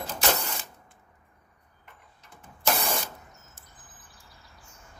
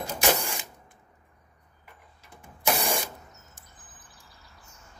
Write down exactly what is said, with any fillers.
(no speech)